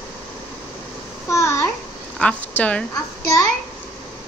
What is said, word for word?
For after after